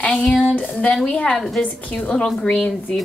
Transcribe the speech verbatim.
And then we have this cute little green zebra